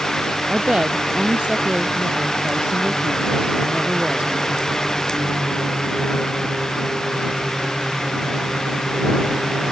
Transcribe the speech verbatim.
Our bed, only separated from the earth by a single cubicule, never rose.